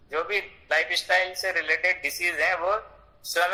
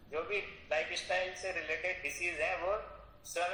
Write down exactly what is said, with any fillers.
जो भी लाइफस्टाइल से रिलेटेड डिसीज है वो स्वयं